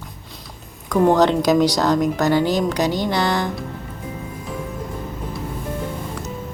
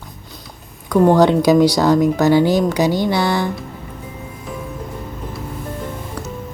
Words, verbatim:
Kumuha rin kami sa aming pananim kanina.